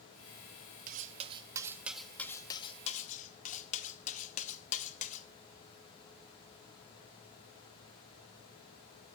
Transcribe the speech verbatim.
(no speech)